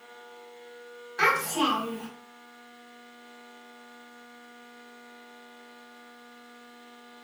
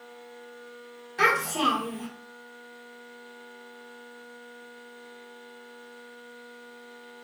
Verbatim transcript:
Action!